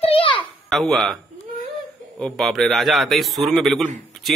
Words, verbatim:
क्या हुआ? ओ बाप रे, राजा आते ही सुर में बिल्कुल